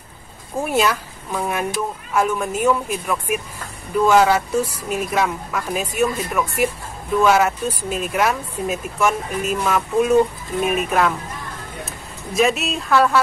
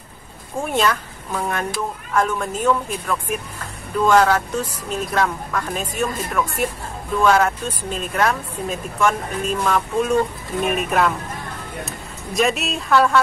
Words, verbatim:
Kunyah mengandung aluminium hidroksid dua ratus miligram, magnesium hidroksid dua ratus miligram, simeticon lima puluh miligram. Jadi hal-hal